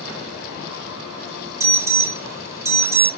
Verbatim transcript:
(no speech)